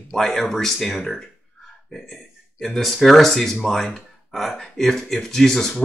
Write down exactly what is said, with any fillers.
by every standard. In this Pharisee's mind, uh, if, if Jesus